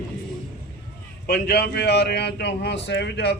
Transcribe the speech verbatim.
ਪੰਜਾਂ ਪਿਆਰਿਆਂ ਚੌਹਾਂ ਸਾਹਿਬਜ਼ਾਦਿਆਂ